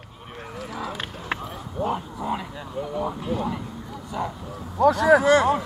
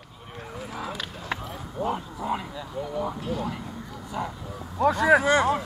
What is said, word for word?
one twenty, one twenty, set. Push it!